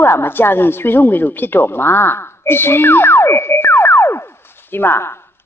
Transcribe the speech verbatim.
ကမကြခင်ရွှေတို့ငွေတို့ဖြစ်တော့မှာဒီမှာ